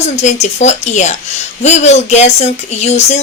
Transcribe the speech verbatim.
two thousand twenty-four year, we will guessing using